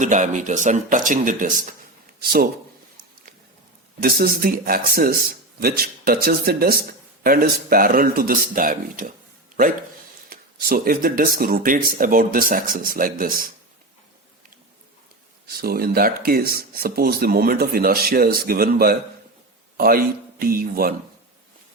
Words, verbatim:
the diameters and touching the disc. So this is the axis which touches the disc and is parallel to this diameter, right? So if the disc rotates about this axis like this, so in that case, suppose the moment of inertia is given by I T one.